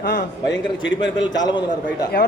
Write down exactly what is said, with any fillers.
భయంకరంగా చెడిపోయిన పిల్లలు చాలా మంది ఉన్నారు బయట.